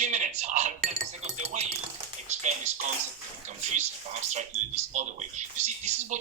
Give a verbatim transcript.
three minutes on thirty seconds. The way you explain this concept of confusion, perhaps try to do it this other way. You see, this is what